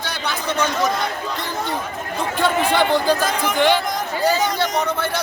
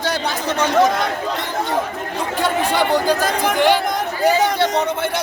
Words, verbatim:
বাস্তবায়ন করে। কিন্তু দুঃখের বিষয় বলতে চাচ্ছি যে এই যে বড় ভাইরা